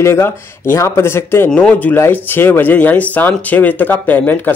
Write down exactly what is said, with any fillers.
मिलेगा। यहाँ पर देख सकते हैं नौ जुलाई छः बजे यानी शाम छः बजे तक आप पेमेंट कर